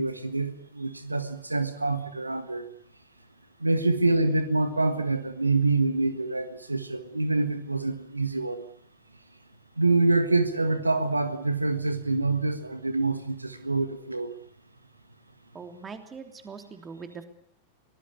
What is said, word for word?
which which doesn't sense conflict around her. Makes me feel a bit more confident that maybe we made the right decision, even if it wasn't an easy one. Do your kids ever talk about the differences they notice, or do they mostly just go with the flow? Oh, my kids mostly go with the